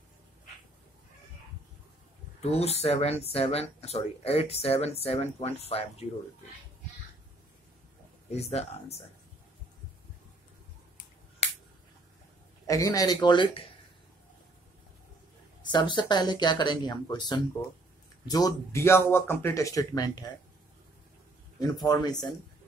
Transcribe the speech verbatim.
two seven seven sorry eight seven seven point five zero rupees is the answer. Again I recall it. सबसे पहले क्या करेंगे हम question को, जो दिया हुआ कंप्लीट स्टेटमेंट है, इंफॉर्मेशन